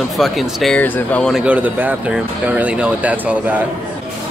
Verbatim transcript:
Some fucking stairs if I want to go to the bathroom. Don't really know what that's all about.